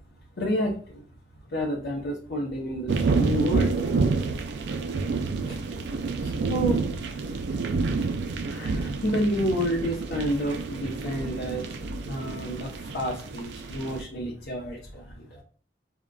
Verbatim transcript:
reacting rather than responding in this new world. So the new world is kind of designed as uh, the fast-paced, emotionally charged, and uh,